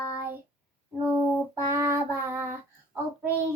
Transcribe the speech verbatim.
Bye. No, Baba. Open